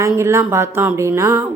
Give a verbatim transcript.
ஆங்கிள்லாம் பார்த்தோம் அப்படின்னா